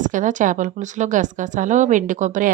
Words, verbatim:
కదా చేపల పులుసులో గసగసాలు, వెండి కొబ్బరి